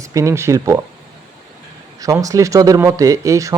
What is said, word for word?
Spinning শিল্প। সংশ্লিষ্টদের মতে এই